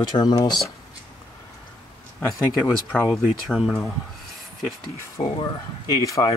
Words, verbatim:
terminals. I think it was probably terminal fifty-four, eighty-five